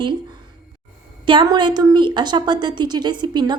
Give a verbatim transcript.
त्यामुळे तुम्ही अशा पद्धतीची रेसिपी नक्की